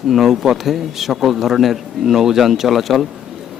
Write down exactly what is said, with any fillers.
নৌপথে সকল ধরনের নৌযান চলাচল